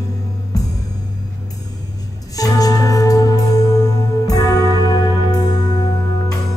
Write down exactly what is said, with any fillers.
(no speech)